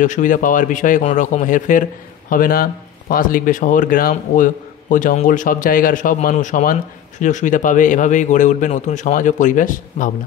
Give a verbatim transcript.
সুযোগ সুবিধা পাওয়ার বিষয়ে কোনো রকম হেরফের হবে না। পাঁচ লিখবে শহর, গ্রাম ও ও জঙ্গল সব জায়গার সব মানুষ সমান সুযোগ সুবিধা পাবে, এভাবেই গড়ে উঠবে নতুন সমাজ ও পরিবেশ ভাবনা।